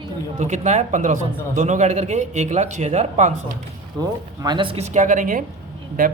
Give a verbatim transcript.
तो कितना है पंद्रह सौ, दोनों का ऐड करके एक लाख छः हज़ार पाँच सौ। तो माइनस किस क्या करेंगे